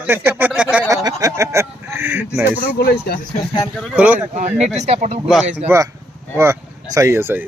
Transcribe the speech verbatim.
Portal खोलो इसका, खोलो, नेट इसका पोर्टल खोलो इसका। वाह वाह, सही है सही।